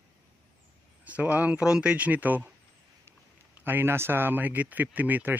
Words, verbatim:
So ang frontage nito ay nasa mahigit fifty meters.